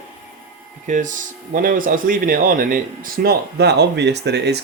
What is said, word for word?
because when I was I was leaving it on and it's not that obvious that it is